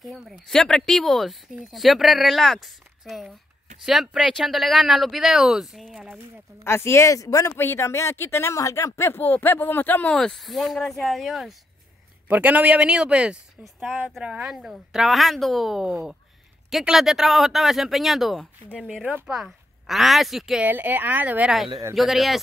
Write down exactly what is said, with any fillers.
Siempre. Siempre activos. Sí, siempre, siempre relax. Sí. Siempre echándole ganas a los videos. Sí, a la vida también. Así es. Bueno, pues y también aquí tenemos al gran Pepo. Pepo, ¿cómo estamos? Bien, gracias a Dios. ¿Por qué no había venido, pues? Estaba trabajando. ¿Trabajando? ¿Qué clase de trabajo estaba desempeñando? De mi ropa. Ah, sí, es que él... Eh, ah, de veras. Él, él yo quería decir...